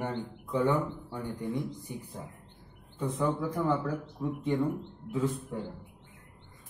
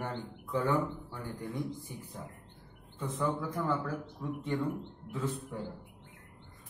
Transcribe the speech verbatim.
કલમ અને તેની શિક્ષા। તો સૌપ્રથમ આપણે કૃત્યનું દૃષ્ટિપેરણ।